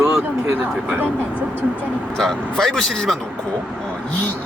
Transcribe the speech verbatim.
이렇게 해도 될까요? 자, 오 시리즈만 놓고 어, 이